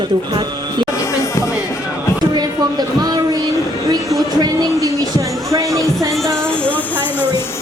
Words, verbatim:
ดูครับ Defense Command to reform the Marine Recruit Training Division Training Center Royal Thai Marine